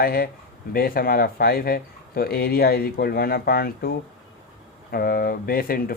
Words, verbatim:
है, बेस हमारा फाइव है, तो area is equal one upon two base into